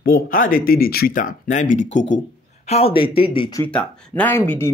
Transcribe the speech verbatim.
But how they take they treat am, now be the cocoa. How they take they treat am, now be the